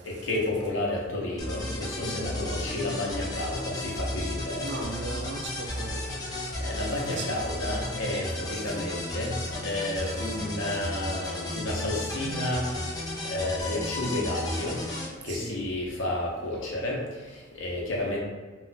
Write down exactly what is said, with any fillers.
e che è popolare a Torino, non so se la conosci, la magna cauda, si fa vivere. No, non la conosco. Eh, la magna cauda è praticamente eh, una, una salsina eh, di acciughe d'aglio che si fa cuocere, eh, chiaramente